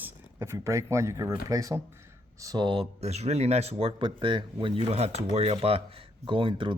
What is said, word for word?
If you break one, you can replace them. So it's really nice to work with it when you don't have to worry about going through